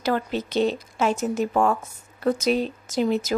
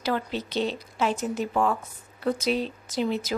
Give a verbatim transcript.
Don't be gay, light in the box, Gucci, Jimmy Choo.